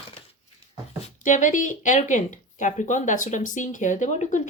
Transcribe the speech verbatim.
They're very arrogant, Capricorn. That's what I'm seeing here. They want to control